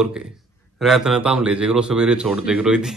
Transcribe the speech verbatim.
के रात ने ताम ले जे करो सवेरे छोड़ दे करो।